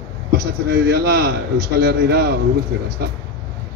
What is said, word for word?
pasatzen ari diala Euskal Herrira hurbiltzera, ezta?